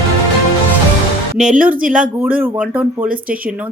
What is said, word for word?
నెల్లూరు జిల్లా Gudur one town police station